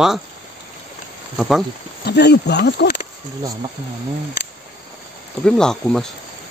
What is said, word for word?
Apa? Apang? Tapi ayo banget kok. Udah lama kemana? Tapi melaku mas.